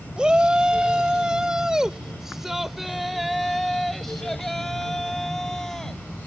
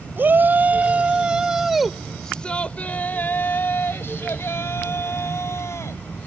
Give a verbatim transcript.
Woo! Selfish sugar!